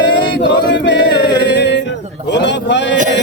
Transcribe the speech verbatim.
গর্বে খোলাফায়ে